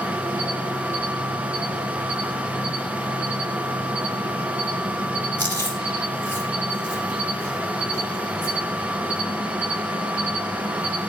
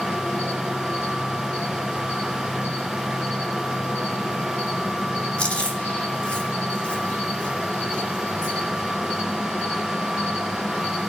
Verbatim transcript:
(no speech)